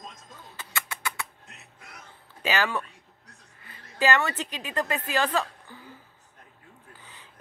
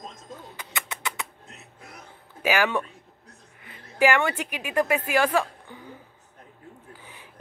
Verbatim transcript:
Te amo. Te amo, chiquitito precioso.